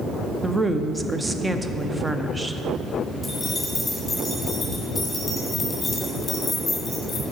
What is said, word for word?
The rooms are scantily furnished.